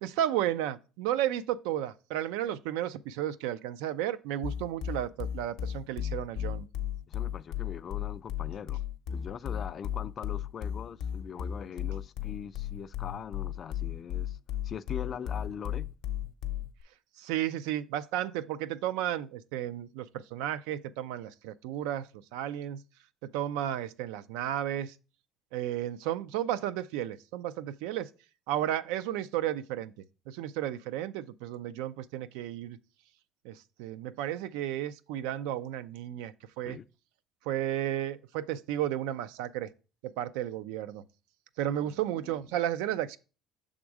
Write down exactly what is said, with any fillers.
Está buena, no la he visto toda, pero al menos los primeros episodios que alcancé a ver, me gustó mucho la, la adaptación que le hicieron a John. Eso me pareció que me dijo un, un compañero. Pues yo no sé, o sea, en cuanto a los juegos, el videojuego de Halo sí, sí es canon, o sea, sí es, sí es fiel al, al lore. Sí, sí, sí, bastante, porque te toman este, los personajes, te toman las criaturas, los aliens, te toma este, las naves, eh, son, son bastante fieles, son bastante fieles. Ahora, es una historia diferente, es una historia diferente, pues donde John pues tiene que ir, este, me parece que es cuidando a una niña que fue, sí. fue, fue testigo de una masacre de parte del gobierno, pero me gustó mucho, o sea, las escenas de acción,